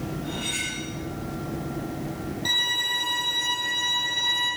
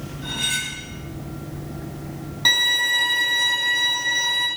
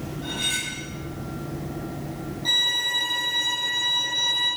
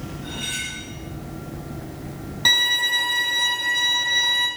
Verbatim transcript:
(no speech)